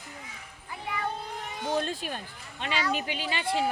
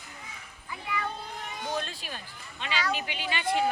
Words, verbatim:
બોલું શિવાંશ અને એમની પેલી ના છીન